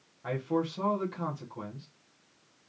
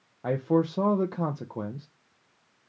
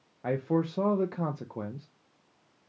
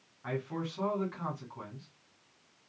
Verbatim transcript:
I foresaw the consequence,